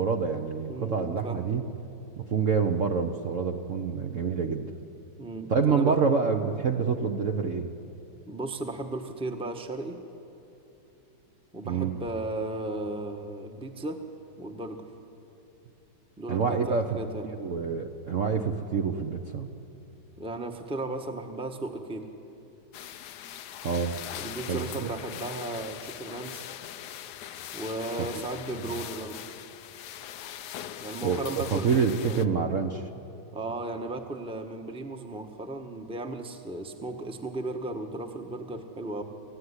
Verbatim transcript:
مستورده، يعني قطع اللحمه دي بتكون جايه من بره مستورده، بتكون جميله جدا. مم. طيب من بره بقى بتحب تطلب دليفري ايه؟ بص، بحب الفطير بقى الشرقي، وبحب مم. آه، البيتزا والبرجر. دول انواع ايه بقى اكتر في حاجات الفطير يعني. وانواع ايه في الفطير وفي البيتزا؟ يعني الفطيرة مثلا بحبها صدق كيري. اه البيتزا حلو. مثلا بحبها تشيكن رانش، وساعات بيبروني برضه. يعني مؤخرا باكل خطير التشيكن مع الرانش. اه يعني باكل من بريموز مؤخرا، بيعمل اس- سموك سموكي برجر وترافل برجر حلو أوي.